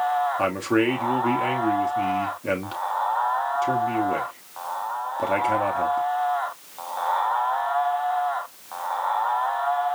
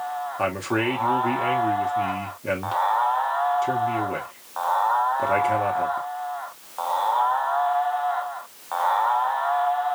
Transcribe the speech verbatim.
I'm afraid you will be angry with me and turn me away, but I cannot help it.